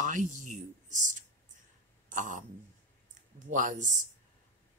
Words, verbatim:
I used um, was